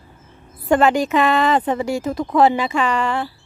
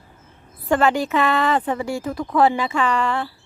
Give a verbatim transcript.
สวัสดีค่ะสวัสดีทุกๆคนนะคะ